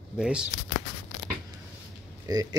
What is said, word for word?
¿Ves? Eh,